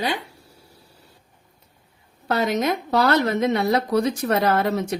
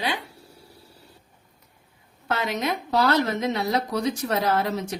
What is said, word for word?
பாருங்க பால் வந்து நல்லா கொதிச்சு வர ஆரம்பிச்சிடுச்சு.